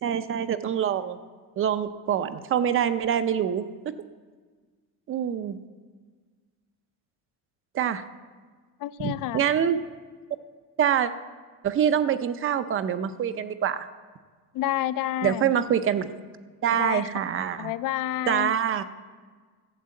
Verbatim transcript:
ใช่ๆเธอต้องลองลองก่อนเข้าไม่ได้ไม่ได้ไม่รู้อืมจ้ะโอเคค่ะงั้นจ้ะเดี๋ยวพี่ต้องไปกินข้าวก่อนเดี๋ยวมาคุยกันดีกว่าได้ได้เดี๋ยวค่อยมาคุยกันใหม่ได้ได้ค่ะค่ะบ๊ายบาจ้าย